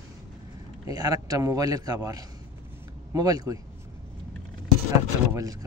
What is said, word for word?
এই আরেকটা মোবাইলের কভার মোবাইল কই আরেকটা মোবাইলের